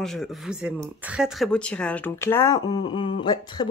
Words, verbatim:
Je vous aime. Très très beau tirage. Donc là, on, on, ouais, très beau.